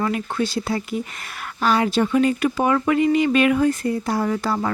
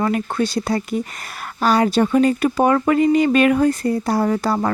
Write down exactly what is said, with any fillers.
অনেক খুশি থাকি। আর যখন একটু পরপরই নিয়ে বের হয়েছে তাহলে তো আমার